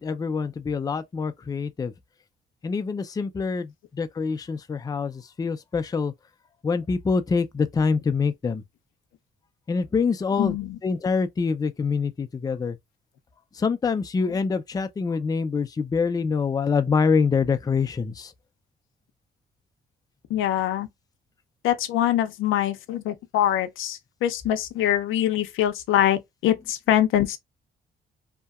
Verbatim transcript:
everyone to be a lot more creative. And even the simpler decorations for houses feel special when people take the time to make them. And it brings all the entirety of the community together. Sometimes you end up chatting with neighbors you barely know while admiring their decorations. Yeah, that's one of my favorite parts. Christmas here really feels like it strengthens